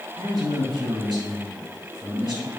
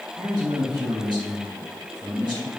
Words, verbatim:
Here's another field from Mister